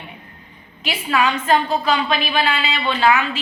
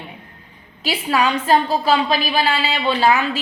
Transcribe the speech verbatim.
किस नाम से हमको कंपनी बनाना है वो नाम